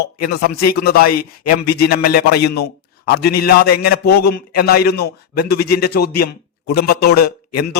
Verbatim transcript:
എന്ന് സംശയിക്കുന്നതായി M Vijin M L A പറയുന്നു. അർജുൻ ഇല്ലാതെ എങ്ങനെ പോകും എന്നായിരുന്നു ബന്ധു വിജിന്റെ ചോദ്യം. കുടുംബത്തോട് എന്തു